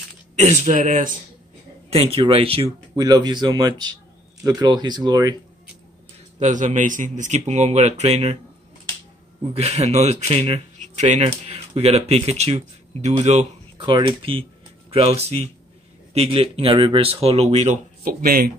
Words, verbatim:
It's badass. Thank you, Raichu. We love you so much. Look at all his glory. That is amazing. Let's keep on going. We got a trainer. We got another trainer. Trainer. We got a Pikachu, Doodle, Caterpie, Drowsy, Diglett, and a reverse Holo Weedle. Fuck, man.